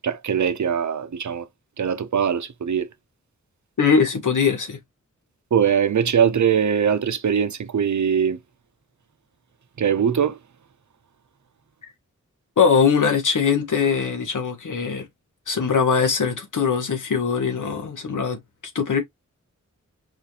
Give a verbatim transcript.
Cioè, che lei ti ha, diciamo, ti ha dato palo, si può dire. Sì, si può dire, sì. Poi hai invece altre, altre esperienze in cui che hai avuto? Ho una recente, diciamo che sembrava essere tutto rose e fiori, no? Sembrava tutto per